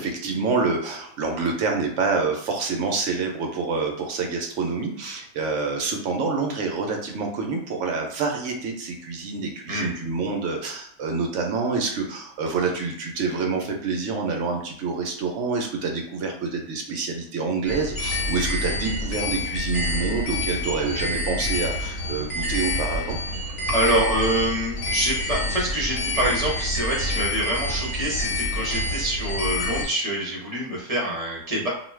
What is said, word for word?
Effectivement, le l'Angleterre n'est pas, heu, forcément célèbre pour, heu, pour sa gastronomie. Heu, cependant, Londres est relativement connue pour la variété de ses cuisines, des cuisines Mmh. du monde, heu, notamment. Est-ce que, heu, voilà, tu tu t'es vraiment fait plaisir en allant un petit peu au restaurant? Est-ce que tu as découvert peut-être des spécialités anglaises? Ou est-ce que tu as découvert des cuisines du monde auxquelles tu aurais jamais pensé à, heu, goûter auparavant? Alors, hem, j'ai pas en fait, ce que j'ai fait, par exemple, c'est vrai que ce qui m'avait vraiment choqué, c'était quand j'étais sur, heu, Londres, je suis allé j'ai voulu me faire un kebab.